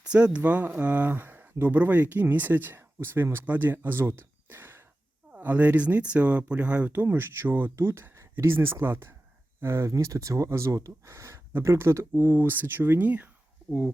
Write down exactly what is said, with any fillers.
Це два добрива, які містять у своєму складі азот. Але різниця полягає в тому, що тут різний склад вмісту цього азоту. Наприклад, у сечовині, у